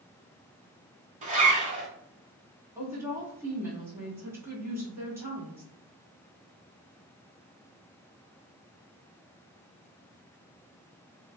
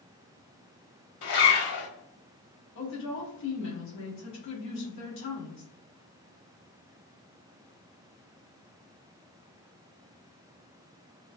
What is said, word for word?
Oh, that all females made such good use of their tongues.